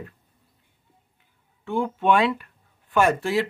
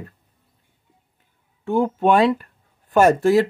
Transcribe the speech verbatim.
two point five, तो ये